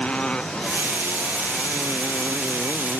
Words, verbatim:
(no speech)